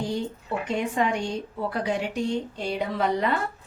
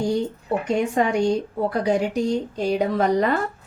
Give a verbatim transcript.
ఒకేసారి ఒక గరిటె వేయడం వల్ల